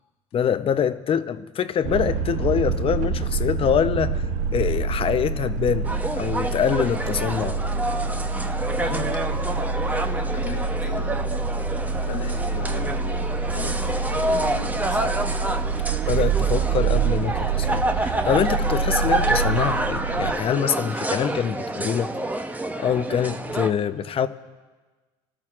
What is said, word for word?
بدأ بدأت ت- فكرك بدأت تتغير تغير من شخصيتها، ولا إيه، حقيقتها تبان أو تقلل التصنع؟ بدأت تفكر قبل ما تتصنع. طب أنت كنت بتحس إن هي متصنعة؟ يعني هل مثلا في كلام كانت بتقوله لك، أو كانت آه، بتحاول